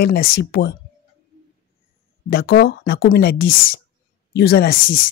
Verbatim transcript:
elle na six points. D'accord? Na komi na dix. Yoza na six.